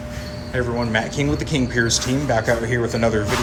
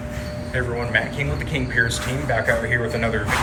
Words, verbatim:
Hey everyone, Matt King with the King Piers team, back out here with another video.